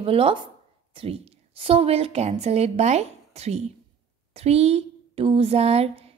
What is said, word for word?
of three. So we'll cancel it by three. three twos are